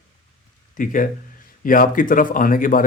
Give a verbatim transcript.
ठीक है? ये आपकी तरफ आने के बारे